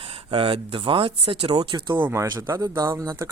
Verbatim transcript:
двадцять років тому майже, да, недавно така